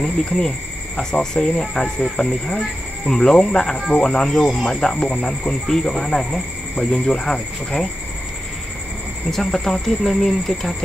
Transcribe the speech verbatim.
នេះដូចគ្នាអក្សរ C នេះអាចសេប៉ុណ្នេះហើយរំលងដាក់អាបូកអណន្តយកមិនដាក់បូកអណន្តគុណពីរក៏បានដែរណាបើយើងយល់ហើយអូខេអញ្ចឹងបន្តទៀតនៅមានកិច្ចការ